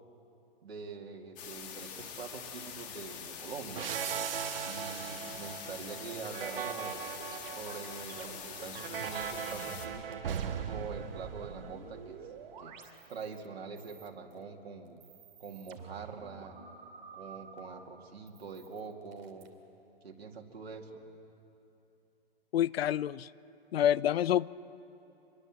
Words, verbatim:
de, de diferentes platos típicos de, de Colombia. Me gustaría que habláramos sobre la importancia de estos platos típicos, como el plato de la costa, que es, que es tradicional, ese patacón con, con mojarra, con, con arrocito de coco. ¿Qué piensas tú de eso? Uy, Carlos, la verdad me sorprende.